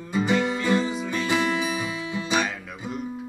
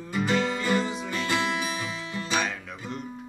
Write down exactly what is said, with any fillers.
refuse me, I am no good.